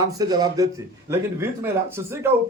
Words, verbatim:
नाम से जवाब देती, लेकिन वित्त में राक्षसी का